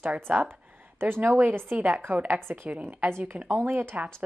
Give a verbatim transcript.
starts up, there's no way to see that code executing, as you can only attach the